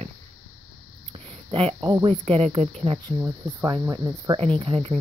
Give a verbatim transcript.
I always get a good connection with his flying witness for any kind of dream